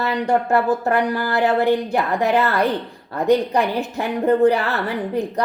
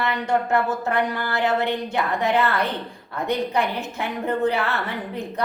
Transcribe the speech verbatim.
തൊട്ട പുത്രന്മാരവരിൽ ജാതരായി. അതിൽ കനിഷ്ഠൻ ഭൃഗുരാമൻ പിൽക്കാ